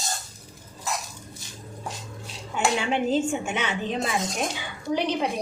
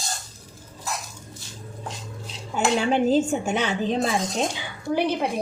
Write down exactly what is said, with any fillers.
அது இல்லாமல் நீர் சத்தெல்லாம் அதிகமாக இருக்குது. முள்ளங்கி பார்த்திங்கன்னா